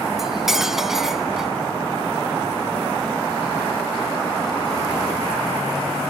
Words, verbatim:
(no speech)